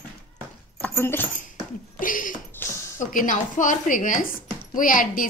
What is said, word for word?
Okay, now for fragrance, we add this